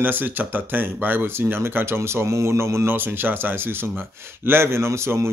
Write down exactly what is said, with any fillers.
Genesis chapter ten, Bible si nyame ka chom so mo no mo no so nsha asase so ma. eleven no so mo